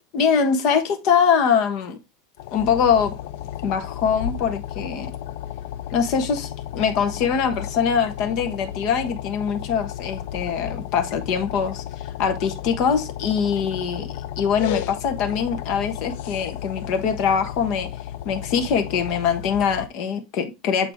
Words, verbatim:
Bien, sabes que está mm, un poco bajón porque, no sé, yo s- me considero una persona bastante creativa y que tiene muchos este, pasatiempos artísticos y, y bueno, me pasa también a veces que, que mi propio trabajo me, me exige que me mantenga eh, cre-